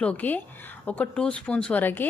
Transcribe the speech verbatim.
లోకి ఒక two spoons వరకు